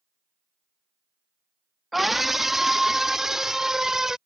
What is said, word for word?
(no speech)